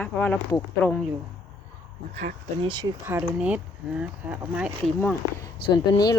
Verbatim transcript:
เพราะว่าเราปลูกตรงอยู่นะคะตัวนี้ชื่อคาร์โดเนตนะคะเอาไม้สีม่วงส่วนตัวนี้